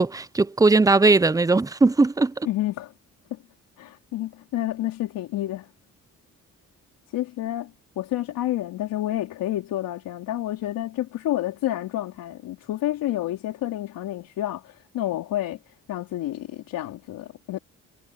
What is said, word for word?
就勾肩搭背的那种。嗯嗯，那那是挺 E 的。其实我虽然是 I 人，但是我也可以做到这样，但我觉得这不是我的自然状态，除非是有一些特定场景需要，那我会让自己这样子